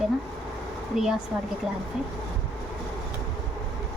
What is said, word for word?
ఓకేనా, రియాస్ వాడికి క్లారిఫై.